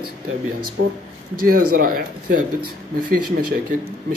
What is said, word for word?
تابعها سبور جهاز رائع ثابت ما فيهش مشاكل.